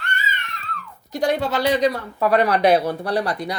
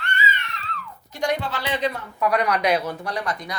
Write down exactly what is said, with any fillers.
Kita lagi paparle ke papare mada ya kon, tumalle mati na.